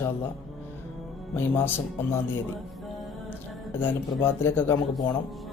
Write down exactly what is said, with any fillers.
ഇൻഷാല്ലാഹ് May മാസം ഒന്നാം തീയതി. ഏതായാലും പ്രഭാതത്തിലേക്കൊക്കെ നമുക്ക് പോകണം.